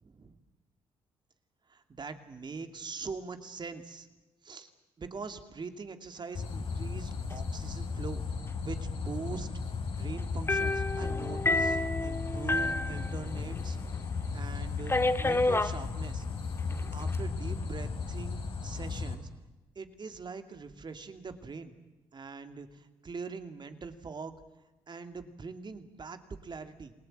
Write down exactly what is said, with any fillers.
That makes so much sense because breathing exercise increase oxygen flow, which boost brain functions. I notice improve alternates and uh, Koniec mental nuła. sharpness after deep breathing sessions. It is like refreshing the brain and clearing mental fog and bringing back to clarity.